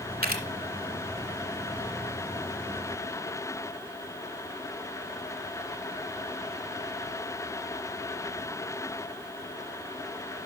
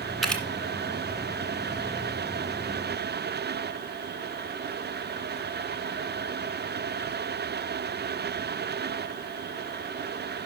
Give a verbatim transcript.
(no speech)